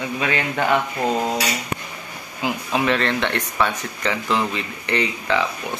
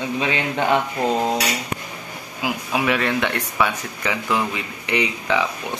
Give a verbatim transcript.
Nagmerienda ako. Ang merienda is pancit canton with egg, tapos